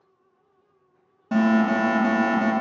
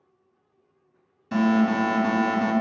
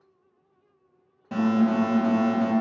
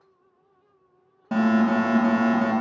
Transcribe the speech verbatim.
(no speech)